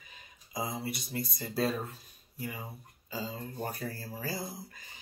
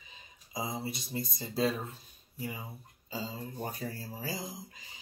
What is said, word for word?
Um, it just makes it better, you know, uh, walking him around.